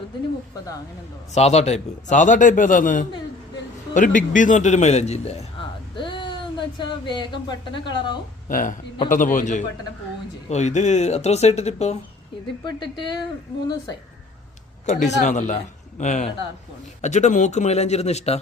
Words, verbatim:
സാധാ ടൈപ്പ് സാധാ ടൈപ്പ് ഏതാണ്? ഒരു ബിഗ് ബി എന്ന് പറഞ്ഞൊരു മൈലാഞ്ചി ഇല്ലേ? അത് വേഗം പെട്ടെന്ന് കളറാവും, പെട്ടെന്ന് പോവുകയും ചെയ്യും. ഓ, ഇത് എത്ര ദിവസം ഇട്ടിട്ട് ഇപ്പൊ? ഇതിപ്പോ ഇട്ടിട്ട് മൂന്ന് ദിവസമായി. ഡീസനാന്നല്ല. അച്ചൂട്ട മൂക്ക് മൈലാഞ്ചി ഇരുന്ന് ഇഷ്ടാ?